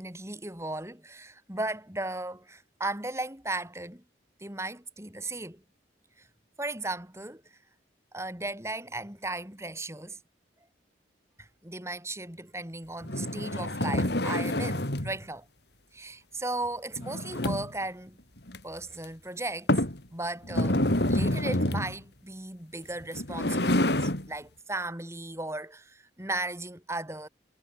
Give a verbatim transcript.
definitely evolve, but the underlying pattern, they might stay the same. For example, uh, deadline and time pressures, they might shift depending on the stage of life I am in right now. So it's mostly work and personal projects, but uh, later it might be bigger responsibilities like family or managing others.